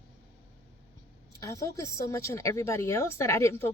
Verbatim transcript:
I focused so much on everybody else that I didn't focus